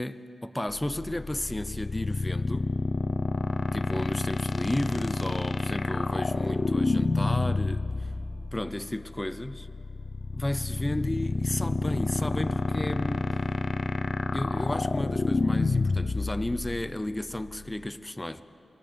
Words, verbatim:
Opa, se uma pessoa tiver paciência de ir vendo, tipo nos tempos livres, ou por exemplo eu vejo muito a jantar, pronto, esse tipo de coisas, vai-se vendo e, e sabe bem, sabe bem porque é, eu, eu acho que uma das coisas mais importantes nos animes é a ligação que se cria com as personagens.